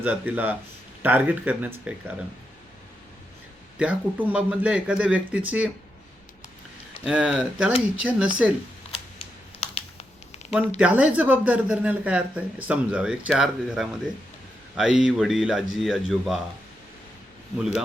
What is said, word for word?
जातीला टार्गेट करण्याचं काही कारण. त्या कुटुंबामधल्या एखाद्या व्यक्तीची त्याला इच्छा नसेल पण त्यालाही जबाबदार धरण्याला काय अर्थ आहे. समजा एक चार घरामध्ये आई वडील आजी आजोबा मुलगा